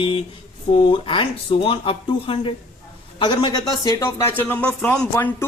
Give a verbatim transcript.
Four and so on up two hundred. अगर मैं कहता set of natural number from one two